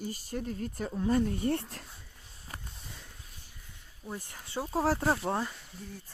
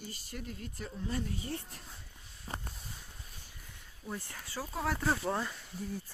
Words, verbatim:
І ще, дивіться, у мене є ось шовкова трава, дивіться.